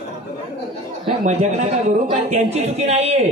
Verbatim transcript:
मजाक नका करू, कारण त्यांची चुकी नाहीये.